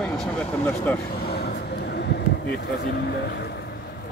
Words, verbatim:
İnsan vatandaşlar, etiraz edirlər.